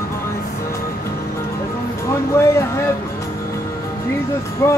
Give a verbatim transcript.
There's only one way to heaven. Jesus Christ.